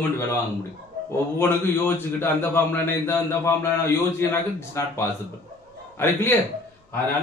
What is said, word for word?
வேலை வாங்க முடியும். ஒவ்வொன்றுக்கும் யோசிச்சுக்கிட்டு அந்த ஃபார்முலா இந்த அந்த ஃபார்முலா யோசிச்சுனாக்க இட்ஸ் நாட் பாசிபிள். அது கிளியர். அதனால